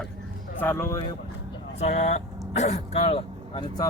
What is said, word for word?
चालू चा काळ आणि चालू